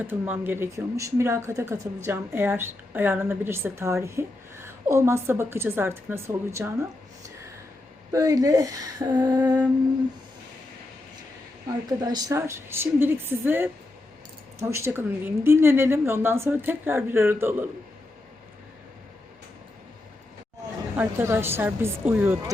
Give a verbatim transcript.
katılmam gerekiyormuş. Mülakata katılacağım eğer ayarlanabilirse tarihi. Olmazsa bakacağız artık nasıl olacağını. Böyle e, arkadaşlar şimdilik size hoşçakalın diyeyim. Dinlenelim ve ondan sonra tekrar bir arada olalım. Arkadaşlar biz uyuduk.